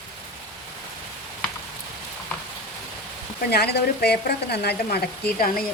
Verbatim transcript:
അപ്പം ഞാനിത് ഒരു പേപ്പറൊക്കെ നന്നായിട്ട് മടക്കിയിട്ടാണ്